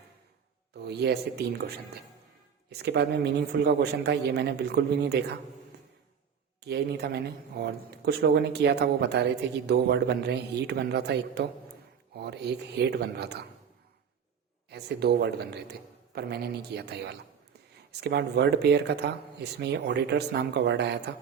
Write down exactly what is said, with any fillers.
तो ये ऐसे तीन क्वेश्चन थे। इसके बाद में मीनिंगफुल का क्वेश्चन था, ये मैंने बिल्कुल भी नहीं देखा, किया ही नहीं था मैंने। और कुछ लोगों ने किया था, वो बता रहे थे कि दो वर्ड बन रहे हैं, हीट बन रहा था एक तो, और एक हेट बन रहा था, ऐसे दो वर्ड बन रहे थे, पर मैंने नहीं किया था ये वाला। इसके बाद वर्ड पेयर का था, इसमें ये ऑडिटर्स नाम का वर्ड आया था।